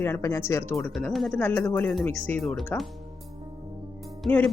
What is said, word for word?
ാണ് ഇപ്പോൾ ഞാൻ ചേർത്ത് കൊടുക്കുന്നത്. എന്നിട്ട് നല്ലതുപോലെ ഒന്ന് മിക്സ് ചെയ്ത് കൊടുക്കാം. ഇനി ഒരു